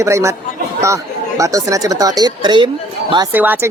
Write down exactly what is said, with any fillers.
ប្រិមត្តតោះបាទទស្សនាជាបន្តទៀតត្រៀមបើសេវាចេញ